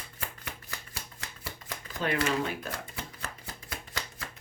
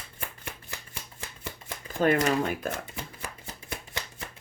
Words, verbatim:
play around like that.